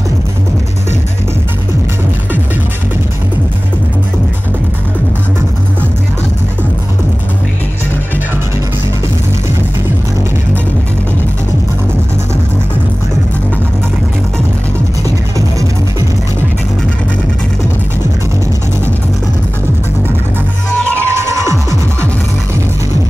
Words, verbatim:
(no speech)